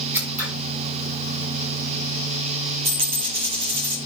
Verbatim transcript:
(no speech)